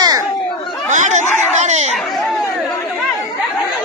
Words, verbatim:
மாடு